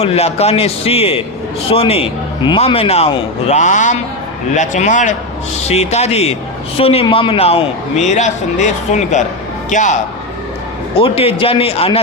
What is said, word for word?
लखन सिए सुनि मम नाऊ, राम लक्ष्मण सीता जी सुनि मम नाऊ, मेरा संदेश सुनकर क्या उठ जन अन